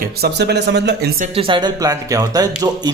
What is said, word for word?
सबसे पहले समझ लो इंसेक्टिसाइडल प्लांट क्या होता है। जो